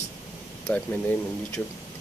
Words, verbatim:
type my name on YouTube.